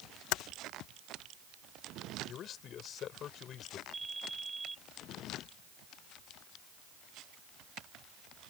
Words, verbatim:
Eurystheus set Hercules the